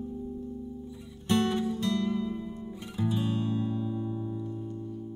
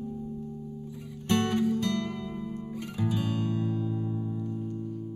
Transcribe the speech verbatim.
(no speech)